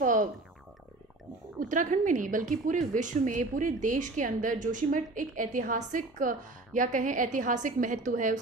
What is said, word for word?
उत्तराखंड में नहीं बल्कि पूरे विश्व में, पूरे देश के अंदर जोशीमठ एक ऐतिहासिक या कहें ऐतिहासिक महत्व है।